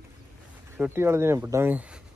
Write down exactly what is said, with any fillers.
ਛੋਟੀ ਵਾਲੇ ਦਿਨ ਵੱਢਾਂਗੇ।